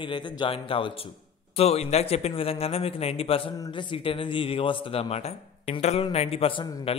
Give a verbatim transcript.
మీరైతే జాయిన్ కావచ్చు. సో ఇందాక చెప్పిన విధంగానే మీకు నైంటీ పర్సెంట్ ఉంటే సీట్ అనేది ఈజీగా వస్తుంది అన్నమాట. ఇంటర్లో నైంటీ పర్సెంట్ ఉండాలి.